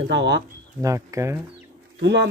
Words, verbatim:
Tao á. Nè cái. Tú nó